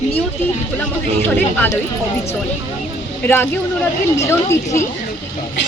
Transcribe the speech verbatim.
নিয়তি ভোলা মহেশ্বরের আলোয় অবিচল, রাগে অনুরাগের মিলন তিথি